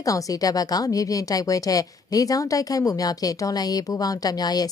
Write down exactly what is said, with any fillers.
ကောင်စီတပ်ဘက်ကမြေပြင်တိုက်ပွဲထက်လေကြောင်းတိုက်ခိုက်မှုများဖြင့်တော်လှန်ရေးပူးပေါင်းတပ်များရဲ့